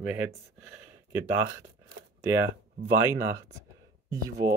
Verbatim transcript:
Wer hätte es gedacht? Der Weihnachts-Ivor